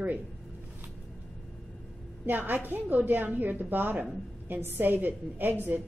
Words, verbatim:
three. Now I can go down here at the bottom and save it and exit